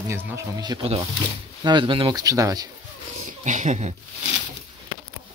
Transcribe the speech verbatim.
Nie znoszą, mi się podoba. Nawet będę mógł sprzedawać.